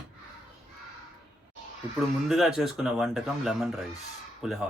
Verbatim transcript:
ఇప్పుడు ముందుగా చేసుకున్న వంటకం లెమన్ రైస్ పులిహోర.